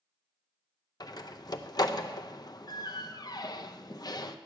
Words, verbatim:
(no speech)